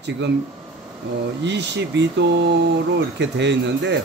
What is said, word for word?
지금 어 이십이 도로 이렇게 되어 있는데